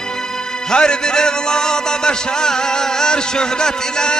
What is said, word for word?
Her bir evlada beşer şöhret ile